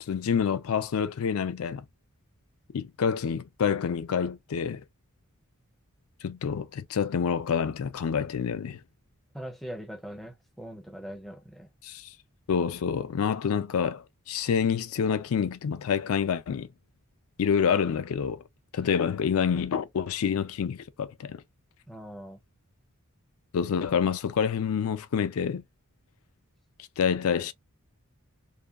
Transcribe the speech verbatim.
ちょっとジムのパーソナルトレーナーみたいな、いっかげつにいっかいかにかい行って、ちょっと手伝ってもらおうかなみたいな考えてんだよね。正しいやり方はね、フォームとか大事だもんね。そうそう。あとなんか、姿勢に必要な筋肉ってまあ体幹以外にいろいろあるんだけど、例えばなんか意外にお尻の筋肉とかみたいな。ああ。そうそう。だからまあそこら辺も含めて鍛えたいし、